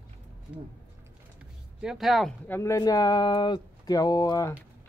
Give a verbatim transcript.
Tiếp theo em lên uh, kiểu uh,